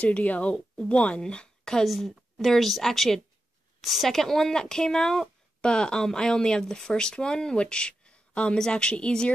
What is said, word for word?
Studio one, because there's actually a second one that came out, but um, I only have the first one, which um, is actually easier